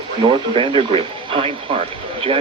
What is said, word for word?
North Vandergrift, Hyde Park, Jack.